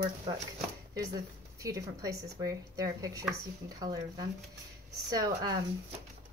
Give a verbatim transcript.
workbook. There's a few different places where there are pictures, you can color them. So um,